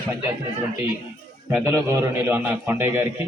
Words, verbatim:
పనిచేస్తున్నటువంటి పెద్దలు గౌరవనీయులు అన్న కొండయ్య గారికి